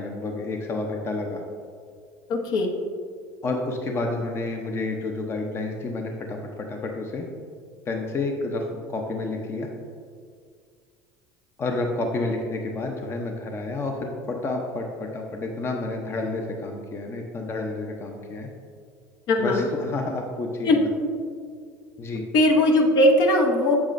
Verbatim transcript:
लगभग एक सवा घंटा लगा। ओके। और उसके बाद उन्होंने मुझे जो-जो गाइडलाइंस थी मैंने फटाफट, फटाफट उसे पेन से एक रफ कॉपी में लिख लिया। और रफ कॉपी में लिखने के बाद जो है मैं घर आया और फिर फटाफट, फटाफट इतना मैंने धड़ल्ले से काम किया है ना, इतना धड़ल्ले से काम किया है, हाँ, बस हाँ। आप पूछिए मत। जी। फिर वो जो ब्रेक था ना वो